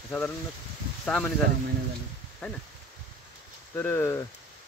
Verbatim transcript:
साधारण सहा महिने झाले महिने झाले आहे ना. तर